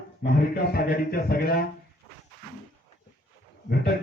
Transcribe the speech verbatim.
महाविकास आघाडीच्या सगळ्या घटक